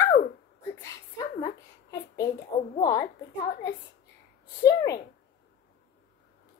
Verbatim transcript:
Oh, look, someone has built a wall without us hearing.